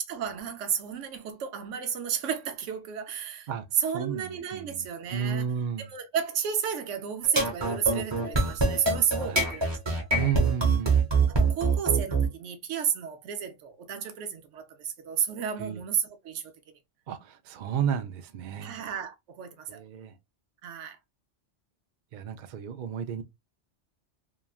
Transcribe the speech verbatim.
は、なんかそんなにほとあんまりその喋った記憶が、あ、そんなそうなんにないんですですね。うーよね。でもん。やっぱ小さい時は動物園とか色々連れてってくれてましたね。それはすごい覚えてるんですね。うんうんうん。あと高校生の時にピアスのプレゼントお誕生日プレゼントもらったんですけど、それはもうもへえ。のすごく印象的にあ、そうなんですね。はい、覚えてます。へえ。はい。いや、なんかそういう思い出に